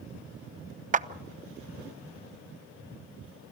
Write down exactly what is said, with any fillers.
(no speech)